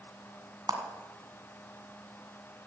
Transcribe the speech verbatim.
(no speech)